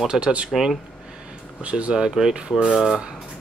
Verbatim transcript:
multi-touch screen, which is uh, great for uh,